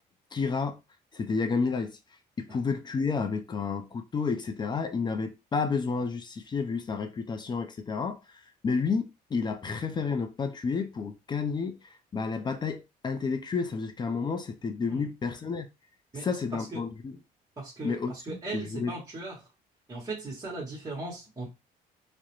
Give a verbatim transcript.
Kira, c'était Yagami Light. Il pouvait le tuer avec un couteau, et cetera. Il n'avait pas besoin de justifier vu sa réputation, et cetera. Mais lui, il a préféré ne pas tuer pour gagner bah, la bataille intellectuelle. Ça veut dire qu'à un moment, c'était devenu personnel. Ça, Mais c'est d'un parce point que, de vue. parce Mais que, parce que aussi, elle, c'est pas un tueur. Et en fait, c'est ça la différence